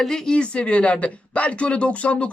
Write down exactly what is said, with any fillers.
iyi seviyelerde. Belki öyle doksan dokuz